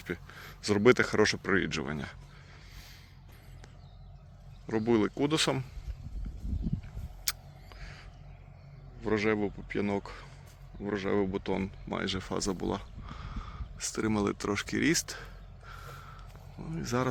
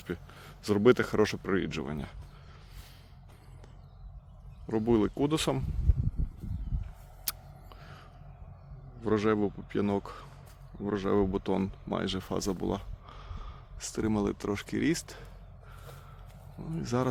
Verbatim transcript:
зробити хороше проріджування. Робили кудосом в рожевий пуп'янок, в рожевий бутон майже фаза була. Стримали трошки ріст. І зараз